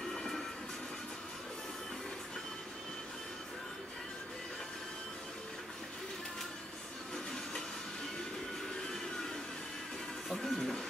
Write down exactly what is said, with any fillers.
Okay.